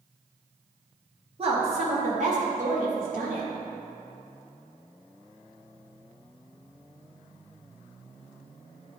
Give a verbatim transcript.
Well, some of the best authorities has done it.